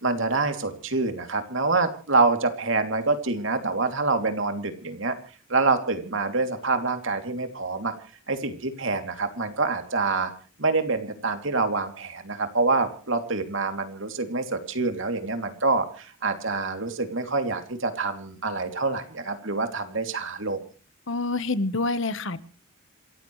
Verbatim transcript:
มันจะได้สดชื่นนะครับ แม้ว่าเราจะ แพลน ไว้ก็จริงนะ แต่ว่าถ้าเราไปนอนดึก อย่างเงี้ย แล้วเราตื่นมาด้วยสภาพร่างกายที่ไม่พร้อมอะ ไอ้สิ่งที่ แพลน น่ะครับ มันก็อาจจะไม่ได้เป็นไปตามที่เราวางแผนนะครับ เพราะว่าเราตื่นมามันรู้สึกไม่สดชื่นแล้ว อย่างเงี้ย มันก็อาจจะรู้สึกไม่ค่อยอยากที่จะทำอะไรเท่าไรอะครับ หรือว่าทำได้ช้าลง เออ เห็นด้วยเลยค่ะ